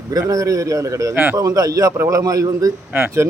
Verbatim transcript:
விருதுநகர் ஏரியாவில் கிடையாது. இப்போ வந்து ஐயா பிரபலமாகி வந்து சென்னை